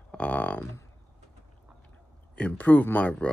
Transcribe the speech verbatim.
um, improve my